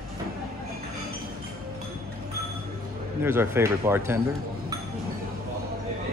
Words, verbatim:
There's our favorite bartender.